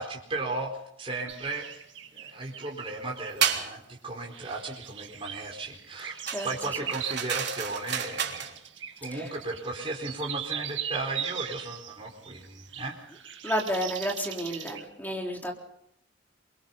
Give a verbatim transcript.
però sempre hai il problema del, di come entrarci, di come rimanerci. Certo. Fai qualche considerazione, comunque per qualsiasi informazione e dettaglio io sono qui. Eh? Va bene, grazie mille, mi hai aiutato.